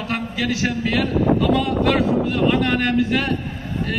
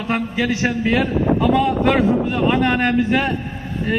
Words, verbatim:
gelişen bir yer ama örfümüze, anneannemize